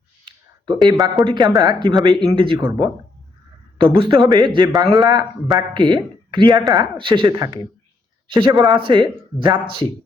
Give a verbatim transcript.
তো এই বাক্যটিকে আমরা কিভাবে ইংরেজি করব? তো বুঝতে হবে যে বাংলা বাক্যে ক্রিয়াটা শেষে থাকে। শেষে বলা আছে যাচ্ছি,